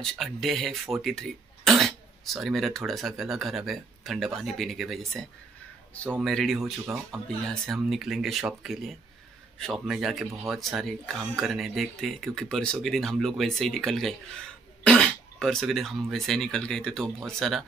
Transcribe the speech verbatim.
आज डे है forty three. Sorry मेरा थोड़ा सा गला खराब है ठंडा पानी पीने की वजह से। सो so, मैं रेडी हो चुका हूँ। अभी यहाँ से हम निकलेंगे शॉप के लिए। शॉप में जाके बहुत सारे काम करने देखते हैं, क्योंकि परसों के दिन हम लोग वैसे ही निकल गए परसों के दिन हम वैसे ही निकल गए थे तो बहुत सारा